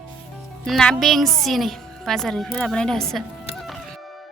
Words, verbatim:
ना बेंसि नै बाजारनिफ्राय लाबोनाय दासो